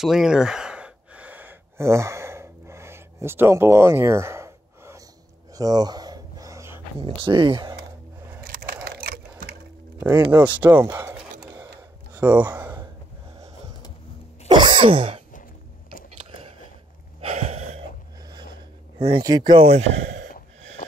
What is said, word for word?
Leaner. Uh, this don't belong here. So you can see there ain't no stump. So we're gonna keep going.